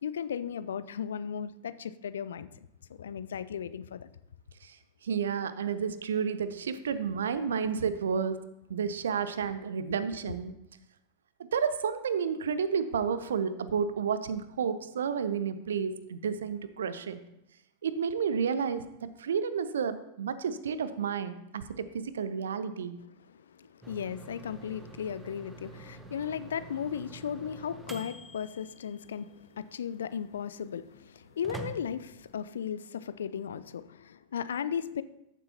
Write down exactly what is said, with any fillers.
You can tell me about one more that shifted your mindset. So I'm exactly waiting for that. Yeah, another story that shifted my mindset was the Shawshank Redemption. There is something incredibly powerful about watching hope survive in a place designed to crush it. It made me realize that freedom is a much a state of mind as it a physical reality. Yes, I completely agree with you. You know, like that movie showed me how quiet persistence can achieve the impossible, even when life uh, feels suffocating, also. Uh, Andy's pit